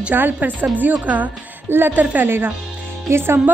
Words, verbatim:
जाल पर सब्जियों का लतर फैलेगा। ये संभव